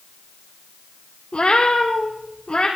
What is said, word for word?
Meow. Meow.